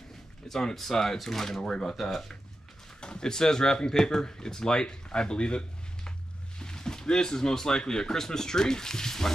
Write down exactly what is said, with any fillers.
It's on its side, so I'm not going to worry about that. It says wrapping paper. It's light. I believe it. This is most likely a Christmas tree.